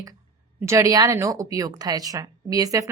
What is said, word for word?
જળયાનનો ઉપયોગ થાય છે. બીએસએફ